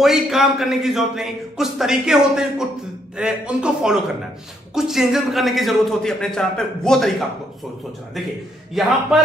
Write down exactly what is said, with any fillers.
कोई काम करने की जरूरत नहीं, कुछ तरीके होते हैं, कुछ उनको फॉलो करना है, कुछ चेंजेस करने की जरूरत होती है अपने चैनल पे, वो तरीका आपको सोचना। देखिए यहां पर